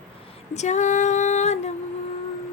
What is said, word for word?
जानम।